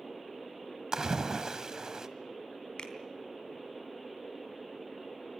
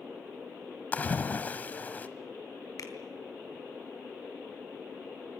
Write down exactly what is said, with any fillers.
(no speech)